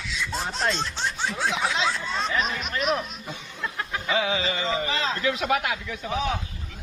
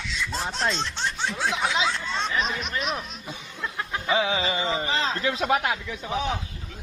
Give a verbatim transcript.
Matay. Eh, sige kayo. Bigyan mo sa bata, bigyan mo sa bata.